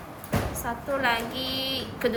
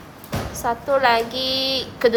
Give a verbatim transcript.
Satu lagi kedua.